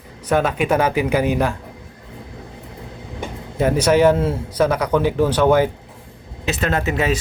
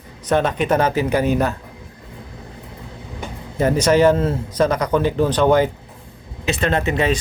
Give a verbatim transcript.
sa nakita natin kanina. Yan, isa yan sa nakakonect doon sa white tester natin guys.